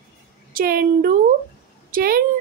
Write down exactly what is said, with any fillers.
चेंडू चेंडू